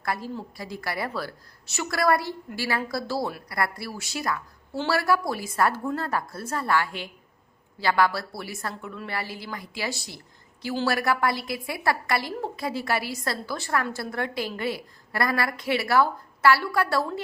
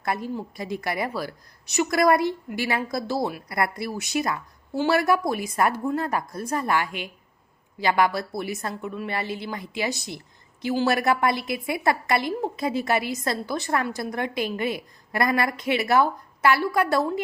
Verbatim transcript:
तत्कालीन मुख्याधिकाऱ्यावर शुक्रवारी दिनांक दोन रात्री उशिरा उमरगा पोलिसात गुन्हा दाखल झाला आहे। याबाबत पोलिसांकडून मिळालेली माहिती अशी की उमरगा पालिकेचे तत्कालीन मुख्याधिकारी संतोष रामचंद्र टेंगळे राहणार खेडगाव तालुका दौंड